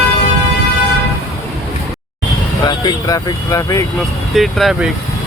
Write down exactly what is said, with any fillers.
Traffic traffic traffic नुसती traffic.